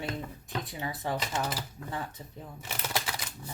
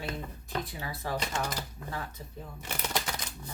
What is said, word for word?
I mean, teaching ourselves how not to feel uncomfortable.